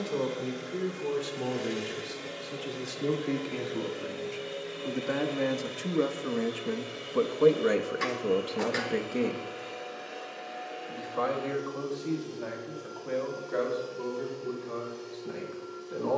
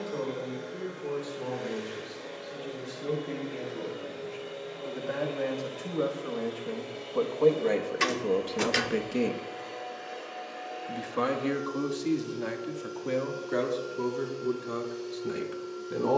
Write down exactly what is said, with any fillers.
Welcome here for small ranches, such as the Snow Creek Antelope Range, where the Badlands are too rough for ranchmen, but quite right for antelopes and other big game. The five-year close season is active for quail, grouse, plover, woodcock, snipe, and all